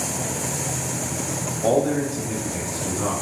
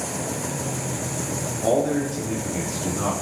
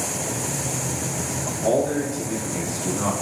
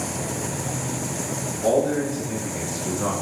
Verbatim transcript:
All their insignificance do not